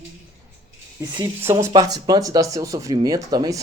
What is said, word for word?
E se são os participantes da Seu Sofrimento também,